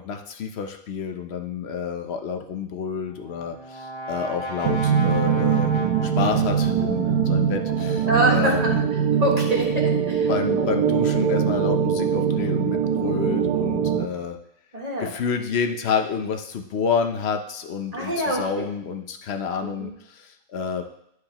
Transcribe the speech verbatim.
nachts FIFA spielt und dann, äh, ra laut rumbrüllt oder, äh, auch laut, äh, äh, Spaß hat in seinem Bett, Ah, ähm, okay. beim beim Duschen erst mal laut Musik aufdreht und mitgrölt und, äh, Ah ja. gefühlt jeden Tag irgendwas zu bohren hat und Ah und zu ja, okay. saugen und keine Ahnung, Mhm. äh